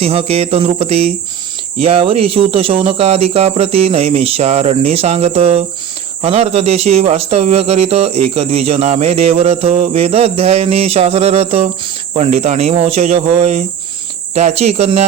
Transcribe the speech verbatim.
सिंहकेत नृपती। यावरी सूत शौनकादिका प्रती नैमिषारण्ये सांगत। अनर्थ देशी वास्तव्य करीत एक द्विज नामे देवरथ। वेदाध्यायनी शास्त्ररथ पंडितांनी वंशज होय। त्याची कन्या